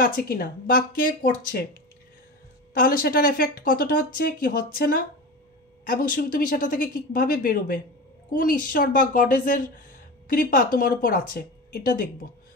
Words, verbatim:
আছে কিনা বা কে করছে, তাহলে সেটার এফেক্ট কতটা হচ্ছে কি হচ্ছে না, এবং তুমি সেটা থেকে কীভাবে বেরোবে, কোন ঈশ্বর বা গডেজের কৃপা তোমার উপর আছে, এটা দেখব।